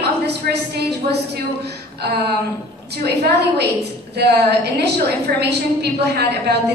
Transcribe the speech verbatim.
of this first stage was to um, to evaluate the initial information people had about the